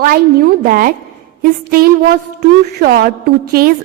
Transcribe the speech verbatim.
I knew that his tail was too short to chase